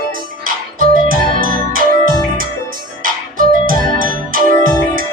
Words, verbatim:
(no speech)